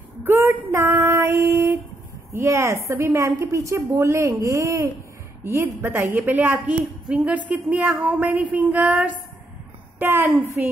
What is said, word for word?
Good night. Yes, सभी ma'am के पीछे बोलेंगे। ये बताइए पहले आपकी फिंगर्स कितनी है? How many fingers? Ten fingers.